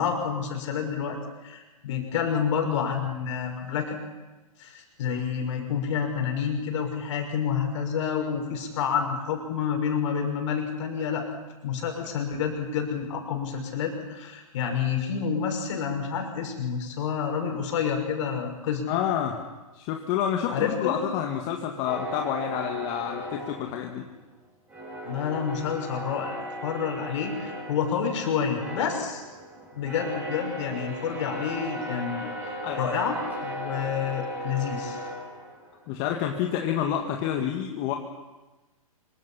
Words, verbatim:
أقوى المسلسلات دلوقتي، بيتكلم برضو عن مملكة زي ما يكون فيها تنانين كده وفي حاكم وهكذا، وفي صراع عن الحكم ما بينه وما بين ممالك تانية. لا مسلسل بجد بجد من أقوى المسلسلات. يعني في ممثل أنا مش عارف اسمه بس هو راجل قصير كده قزم. اه شفت له، انا شفت شفت عرفته؟ لقطات عن المسلسل فمتابعه يعني على ال- على التيك توك والحاجات دي. لا لا مسلسل رائع، اتفرج عليه. هو طويل شوية بس بجد بجد يعني الفرجة عليه كان ايوه. رائعة ولذيذ. مش عارف كان في تقريبا لقطه كده ليه و...